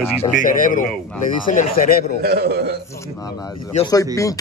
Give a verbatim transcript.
El cerebro, le dicen el cerebro. Yo soy Pink.